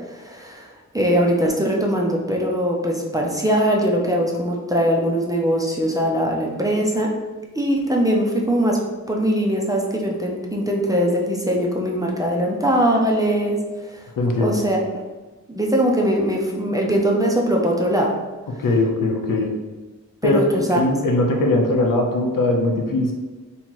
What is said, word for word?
Eh, ahorita estoy retomando, pero pues parcial. Yo lo que hago es como traer algunos negocios a la, a la empresa y también me fui como más por mi línea, sabes que yo intent- intenté desde el diseño con mi marca de delantales, Ok, o sea, viste como que me, me- el viento me sopló para otro lado, ok, ok, ok. pero Pero tú él, sabes. él no te quería entregar la batuta, es muy difícil.